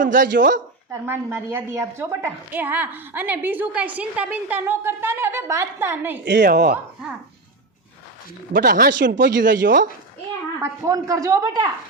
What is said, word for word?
જાજો તારમાન મારી યાદી આપજો બટા એ હા અને બીજું કઈ ચિંતા બિંતા ન કરતા ને હવે બાતતા નહીં એ હો હા બટા હાસ્યું ને પહોંચી જાજો એ હા ફોન કરજો બટા